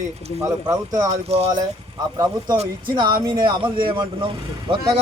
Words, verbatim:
వాళ్ళకు ప్రభుత్వం ఆదుకోవాలి. ఆ ప్రభుత్వం ఇచ్చిన హామీని అమలు చేయమంటున్నాం. కొత్తగా